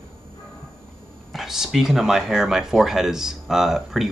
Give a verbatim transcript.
Speaking of my hair, my forehead is uh, pretty